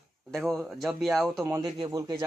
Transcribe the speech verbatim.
देखो जब भी आओ तो मंदिर के बोल के